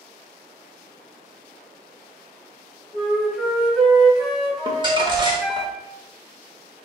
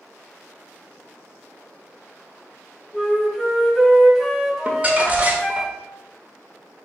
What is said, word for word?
(no speech)